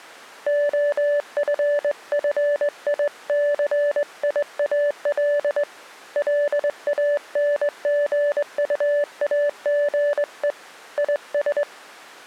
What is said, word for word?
(no speech)